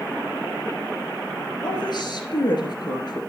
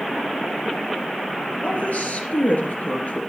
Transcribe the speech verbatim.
of the Spirit of God.